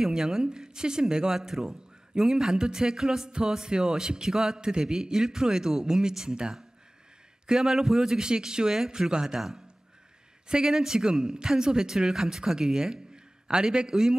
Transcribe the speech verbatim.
용량은 칠십 메가와트로 용인 반도체 클러스터 수요 십 기가와트 대비 일 퍼센트에도 못 미친다. 그야말로 보여주기식 쇼에 불과하다. 세계는 지금 탄소 배출을 감축하기 위해 아리백 의무